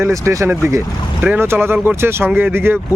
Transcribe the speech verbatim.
rail স্টেশনের দিকে ট্রেনও চলাচল করছে, সঙ্গে এদিকে